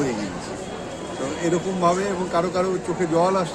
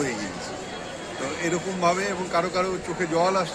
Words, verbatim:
হয়ে গিয়েছে। তো এরকমভাবে এবং কারো কারো চোখে জল আসছে।